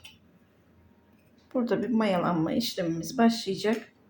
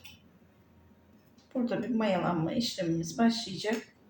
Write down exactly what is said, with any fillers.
Burada bir mayalanma işlemimiz başlayacak.